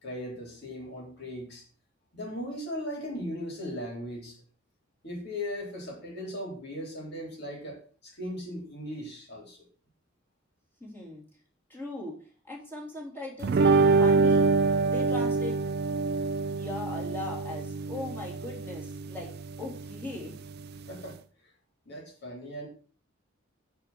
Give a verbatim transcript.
cry at the same outbreaks. The movies are like an universal language. If, we, if subtitles are weird, sometimes like uh, screams in English also. Hmm, true. And some subtitles are funny. They translate Ya Allah as oh my goodness. Like, okay. That's funny and